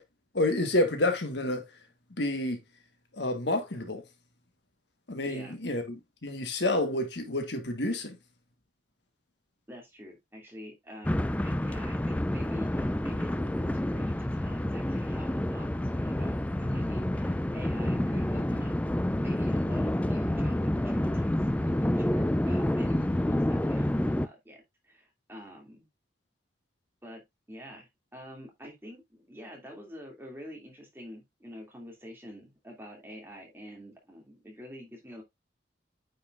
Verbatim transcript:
Or is their production gonna be uh, marketable? I mean, Yeah, you know, can you sell what you what you're producing? that's true. Actually, um, and yeah, I think maybe maybe the first point is that exactly how Elon was going about thinking A I would augment maybe a lot of human activities, which are uh, many humans haven't thought about yet. Um, but yeah, um, I think yeah, that was a, a really interesting you know conversation about A I, and um, it really gives me a